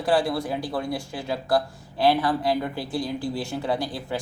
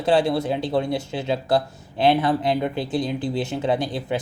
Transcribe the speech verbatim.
करा दें उस एंटीकोलिनेस्टेरस ड्रग का, एंड हम एंडोट्रेकियल इंट्यूबेशन करा दें एक